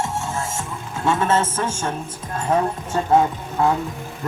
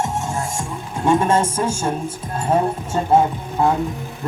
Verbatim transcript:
Immunizations help check out and